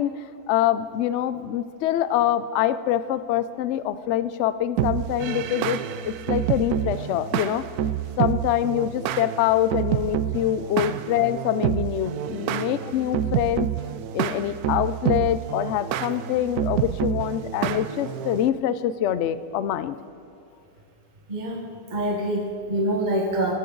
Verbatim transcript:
uh, you know still uh, I prefer personally offline shopping sometime because it's it's like a refresher, you know. Sometime you just step out and you meet few old friends, or maybe new make new friends in any outlet, or have something uh, which you want, and it just refreshes your day or mind. Yeah, I agree. You know, like uh,